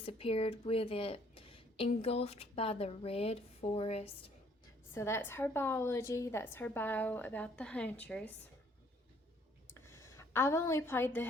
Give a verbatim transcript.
appeared with it engulfed by the red forest. So that's her biology, that's her bio about the Huntress. I've only played the